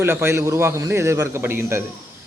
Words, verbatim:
உள்ள ஃபைல் உருவாகும் என்று எதிர்பார்க்கப்படுகின்றது.